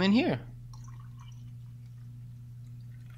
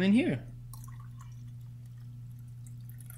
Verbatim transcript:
in here.